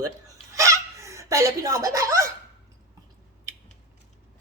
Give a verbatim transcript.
ไปเลยพี่น้องบ๊ายบาย